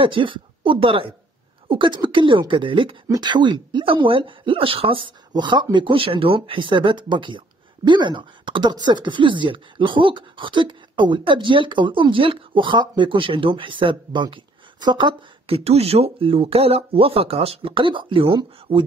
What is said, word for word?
الهاتف والضرائب، وكتمكن لهم كذلك من تحويل الاموال للاشخاص واخا ما يكونش عندهم حسابات بنكيه. بمعنى تقدر تصيفط الفلوس ديالك لخوك اختك او الاب ديالك او الام ديالك واخا ما يكونش عندهم حساب بنكي، فقط كيتوجهوا للوكاله وفاكاش القريبه لهم